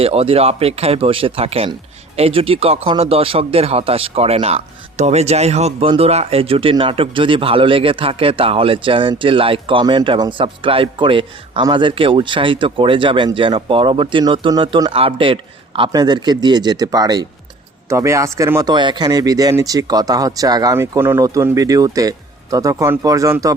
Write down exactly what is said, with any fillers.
ওদের অপেক্ষায় বসে থাকেন। এই জুটি কখনো দর্শকদের হতাশ করে না। তবে যাই হোক বন্ধুরা, এই জুটির নাটক যদি ভালো লেগে থাকে তাহলে চ্যানেলটি লাইক, কমেন্ট এবং সাবস্ক্রাইব করে আমাদেরকে উৎসাহিত করে যাবেন, যেন পরবর্তী নতুন নতুন আপডেট আপনাদেরকে দিয়ে যেতে পারে। তবে আজকের মতো এখানে বিদায় নিচ্ছি। কথা হচ্ছে আগামী কোনো নতুন ভিডিওতে। ততক্ষণ পর্যন্ত